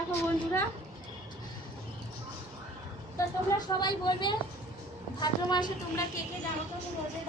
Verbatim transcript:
দেখো বন্ধুরা, তো তোমরা সবাই বলবে ভাদ্র মাসে তোমরা কে কে জানো তো রোজে